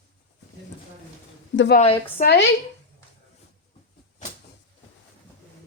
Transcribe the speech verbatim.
два ікс ель.